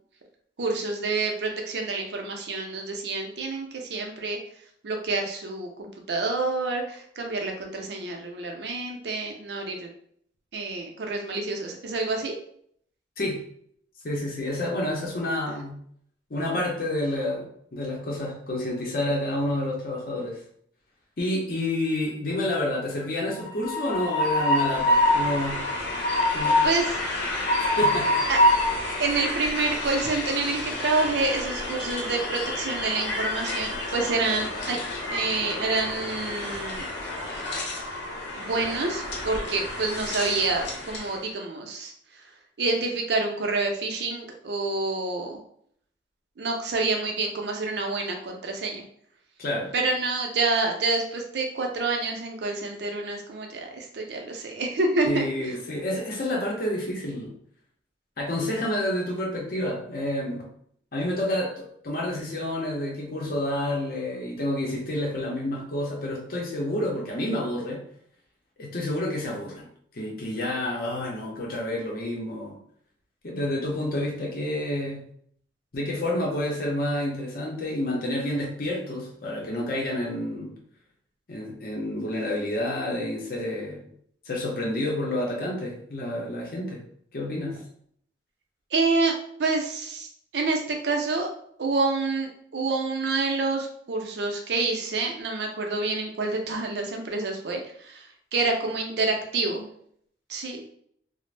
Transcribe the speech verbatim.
cursos de protección de la información nos decían, tienen que siempre bloquear su computador, cambiar la contraseña regularmente, no abrir eh, correos maliciosos. ¿Es algo así? Sí, sí, sí, sí. Esa, bueno, esa es una, Ah, una parte de, la- de las cosas, concientizar a cada uno de los trabajadores. Y, y dime la verdad, ¿te servían esos cursos o no eran una lata? Como, como- pues ah, en el primer call center en el que trabajé, esos cursos de protección de la información, pues eran, ay, eh, eran buenos porque pues no sabía cómo, digamos, identificar un correo de phishing o no sabía muy bien cómo hacer una buena contraseña. Claro. Pero no, ya, ya después de cuatro años en call center, uno es como ya, esto ya lo sé. Sí, sí, esa, esa es la parte difícil. Aconséjame desde tu perspectiva. Eh, a mí me toca to- tomar decisiones de qué curso darle y tengo que insistirles con las mismas cosas, pero estoy seguro, porque a mí me aburre, estoy seguro que se aburran, que, que ya, ay no, que otra vez lo mismo. Que desde tu punto de vista, ¿qué, de qué forma puede ser más interesante y mantener bien despiertos para que no caigan en, en, en vulnerabilidad y ser, eh, ser sorprendidos por los atacantes, la, la gente? ¿Qué opinas? Eh, pues en este caso hubo un, hubo uno de los cursos que hice, no me acuerdo bien en cuál de todas las empresas fue, que era como interactivo. Sí,